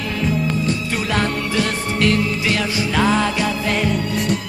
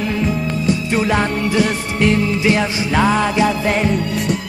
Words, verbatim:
Du landest in der Schlagerwelt